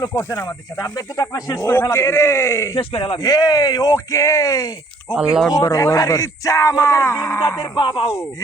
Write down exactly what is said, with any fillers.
করছেন আমাদের সাথে আপনি একটু টাকা শেষ করে ফেলাবেন শেষ করে ফেলাবেন এই ওকে আল্লাহু আকবার আল্লাহু আকবার ইচ্ছা আমার দিন রাতের বাবাও